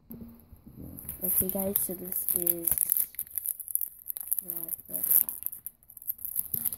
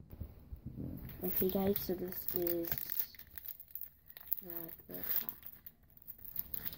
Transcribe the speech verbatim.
Okay guys, so this is the, the top.